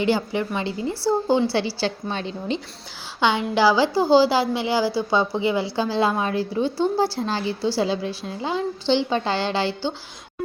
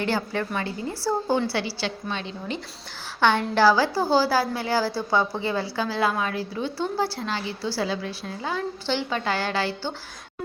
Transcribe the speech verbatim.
Video upload ಮಾಡಿದ್ದೀನಿ. So ಒಂದು ಸರಿ ಚೆಕ್ ಮಾಡಿ ನೋಡಿ. ಆ್ಯಂಡ್ ಅವತ್ತು ಹೋದಾದಮೇಲೆ ಅವತ್ತು ಪಾಪುಗೆ ವೆಲ್ಕಮ್ ಎಲ್ಲ ಮಾಡಿದರು. ತುಂಬ ಚೆನ್ನಾಗಿತ್ತು ಸೆಲೆಬ್ರೇಷನ್ ಎಲ್ಲ. ಆ್ಯಂಡ್ ಸ್ವಲ್ಪ ಟಯರ್ಡ್ ಆಯಿತು.